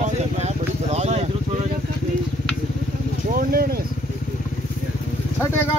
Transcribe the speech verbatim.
छोड़ने छठेगा